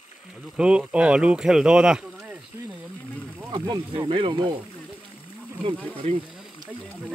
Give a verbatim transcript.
Thu oh lu khel do na. Mom thầy mấy đồ mô. Mom thầy cả ring.